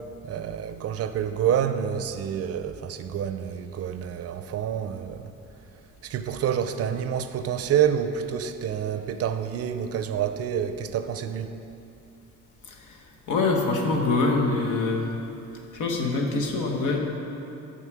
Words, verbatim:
Euh, quand j'appelle Gohan, c'est euh, enfin, c'est Gohan, Gohan euh, enfant. Euh, Est-ce que pour toi, genre, c'était un immense potentiel ou plutôt c'était un pétard mouillé, une occasion ratée? euh, Qu'est-ce que tu as pensé de lui? Ouais, franchement, Gohan, euh, je pense que c'est une bonne question en vrai.